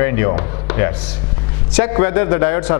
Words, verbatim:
Radio. Yes. Check whether the diodes are